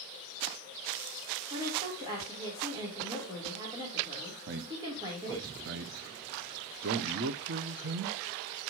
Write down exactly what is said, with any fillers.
When I stopped to ask if he had seen anything noteworthy happen at the party, right. He complained that right. Right. Don't you approve of him?